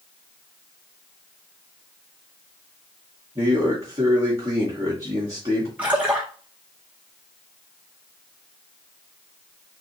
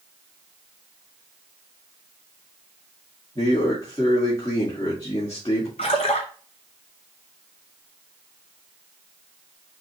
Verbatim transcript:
New York thoroughly cleaned her Aegean stable.